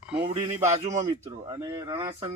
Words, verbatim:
મોવડીની બાજુમાં મિત્રો અને રણાસણ